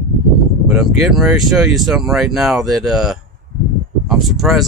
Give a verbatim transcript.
But I'm getting ready to show you something right now that uh, I'm surprised